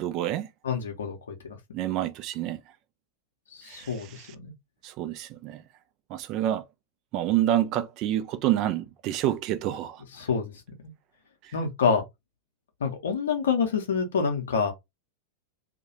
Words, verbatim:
度超え？さんじゅうごど超えてますね。ね、毎年ね。そうですよね。そうですよね。ま、それが、ま、温暖化っていうことなんでしょうけど。そうですね。なんかなんか温暖化が進むとなんか